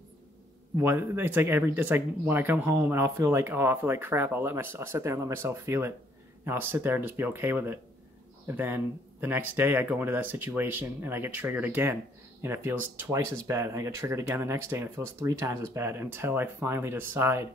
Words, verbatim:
what it's like every it's like when I come home and I'll feel like, oh, I feel like crap, I'll let my I'll sit there and let myself feel it, and I'll sit there and just be okay with it. And then the next day I go into that situation and I get triggered again, and it feels twice as bad. And I get triggered again the next day and it feels three times as bad, until I finally decide